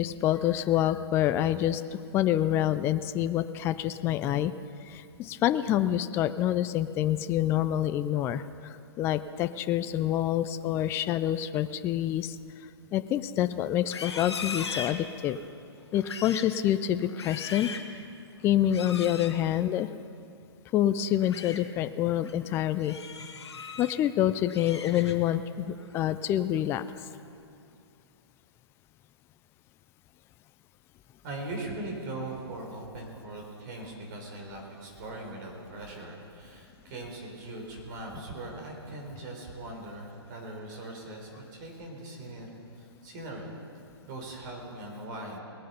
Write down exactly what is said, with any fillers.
Photos walk where I just wander around and see what catches my eye. It's funny how you start noticing things you normally ignore, like textures on walls or shadows from trees. I think that's what makes photography so addictive. It forces you to be present. Gaming, on the other hand, pulls you into a different world entirely. What's your go to game when you want uh, to relax? I usually go for open world games because I love exploring without pressure. Games with huge maps where I can just wander, gather resources, or take in the scene- scenery. Those help me unwind.